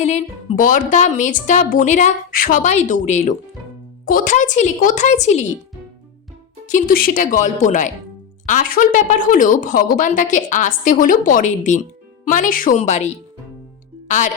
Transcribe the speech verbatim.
এলেন, বড়দা মেজদা বোনেরা সবাই দৌড়ে এলো। কোথায় ছিলি কোথায় ছিলি? কিন্তু সেটা গল্প নয়, আসল ব্যাপার হলো ভগবান তাকে আসতে হলো পরের দিন, মানে সোমবারেই। আর